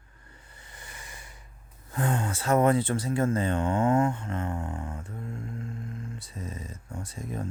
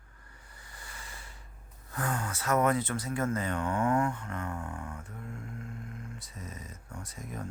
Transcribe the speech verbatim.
사원이 좀 생겼네요. 하나, 둘, 셋, 어, 세 개였네.